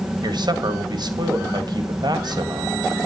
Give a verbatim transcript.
Your supper will be spoiled if I keep it back so long.